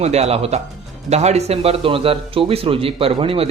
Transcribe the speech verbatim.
मध्ये आला होता. दहा डिसेंबर दोन हजार चोवीस रोजी परभणीमध्ये